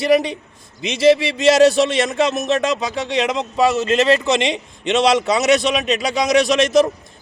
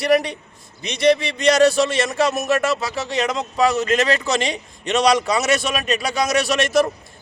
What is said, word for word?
చూడండి BJP BRS వాళ్ళు వెనక ముంగట పక్కకు ఎడమ నిలబెట్టుకొని ఈరోజు వాళ్ళు కాంగ్రెస్ వాళ్ళు అంటే ఎట్లా కాంగ్రెస్ వాళ్ళు అవుతారు?